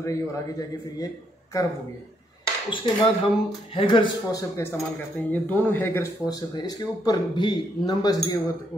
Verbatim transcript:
रही है और आगे जाके फिर ये कर्व हो गया। उसके बाद हम हैगर्स फोर्सेप्स का इस्तेमाल करते हैं। ये दोनों हैगर्स फोर्सेप्स है, इसके ऊपर भी नंबर्स दिए हुए